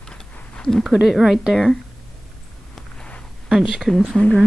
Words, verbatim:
and put it right there. I just couldn't find room.